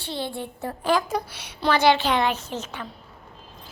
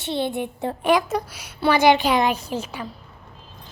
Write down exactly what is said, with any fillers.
ছুঁয়ে যেত, এত মজার খেলা খেলতাম।